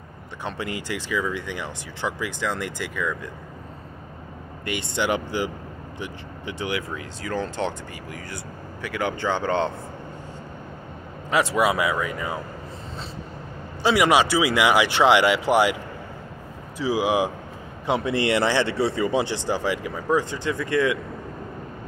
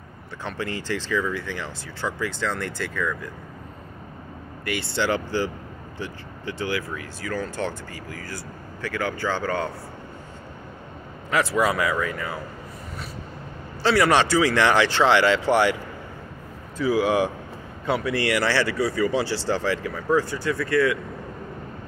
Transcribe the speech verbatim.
The company takes care of everything else. Your truck breaks down, they take care of it. They set up the, the, the deliveries. You don't talk to people. You just pick it up, drop it off. That's where I'm at right now. I mean, I'm not doing that. I tried. I applied to a company, and I had to go through a bunch of stuff. I had to get my birth certificate.